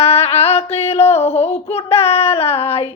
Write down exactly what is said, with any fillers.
caaqilo how ku dhalay